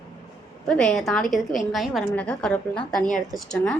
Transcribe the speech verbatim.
இப்போ வே தாளிக்கிறதுக்கு வெங்காயம், வரமிளகாய், கருவேப்பிலாம் தனியாக எடுத்து வச்சுட்டோங்க.